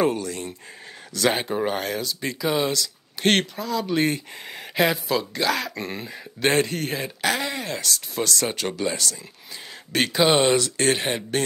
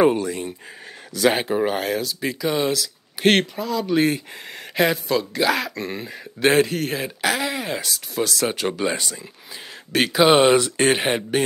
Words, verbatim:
battling Zacharias because he probably had forgotten that he had asked for such a blessing, because it had been